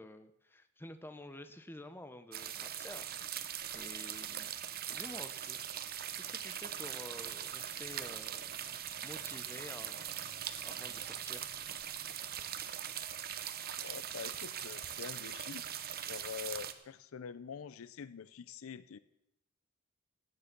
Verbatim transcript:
euh, de ne pas manger suffisamment avant de partir. Et dis-moi aussi, qu'est-ce que tu fais pour euh, rester euh, motivé euh, avant de sortir? Ah, bah, écoute, euh, c'est un défi. Alors, euh, personnellement, j'essaie de me fixer des